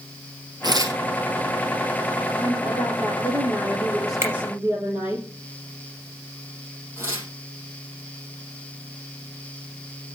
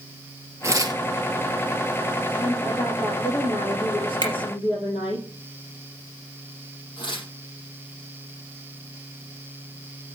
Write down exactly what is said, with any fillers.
about that little matter we were discussing the other night.